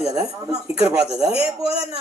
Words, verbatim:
కదా ఇక్కడ పోతుందా?